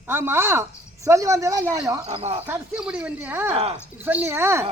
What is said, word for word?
ஆமா சொல்லி வந்ததெல்லாம் நியாயம். கடைசி முடிவு சொன்னியா